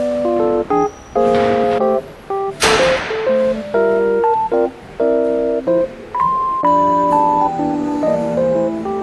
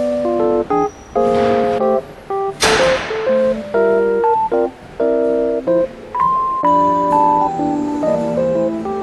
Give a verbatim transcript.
(no speech)